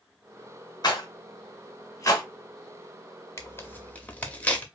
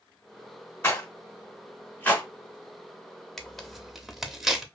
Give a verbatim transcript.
(no speech)